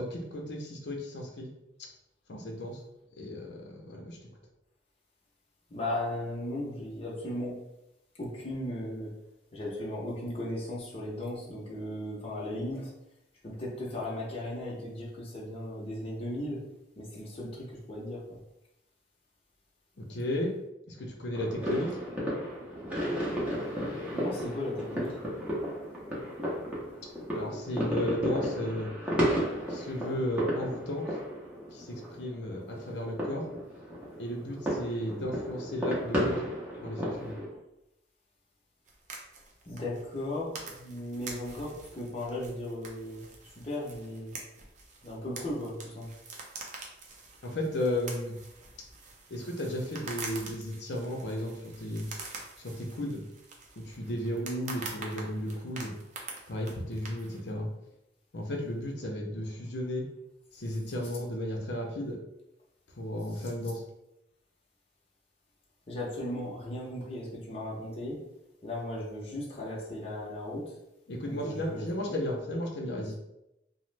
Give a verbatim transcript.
Quel contexte historique il s'inscrit? Enfin, c'est dense. Et euh, voilà, je t'écoute. Bah non, j'ai absolument aucune, euh, j'ai absolument aucune connaissance sur les danses. Donc, euh, à la limite, je peux peut-être te faire la Macarena et te dire que ça vient des années deux mille, mais c'est le seul truc que je pourrais te dire, quoi. Ok. Est-ce que tu connais la technique? Non, c'est quoi la technique? Alors, c'est une danse euh, qui se veut envoûtante, qui s'exprime à travers le corps, et le but c'est d'influencer l'acte de l'autre dans les autres. D'accord, mais encore, parce que enfin, là je veux dire, euh, super, mais c'est un peu creux quoi, tout ça. En fait, euh, est-ce que tu as déjà fait des, des étirements par exemple sur tes, sur tes coudes, où tu déverrouilles et tu déverrouilles le coude, pareil pour tes genoux, et cetera. En fait, le but ça va être de fusionner ces étirements de manière très rapide pour en faire une danse. J'ai absolument rien compris à ce que tu m'as raconté. Là, moi, je veux juste traverser la, la route. Écoute-moi, finalement, finalement, je t'aime bien. Finalement, je t'aime bien, vas-y.